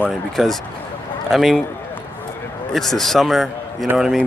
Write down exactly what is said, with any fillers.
on it because, I mean, it's the summer, you know what I mean?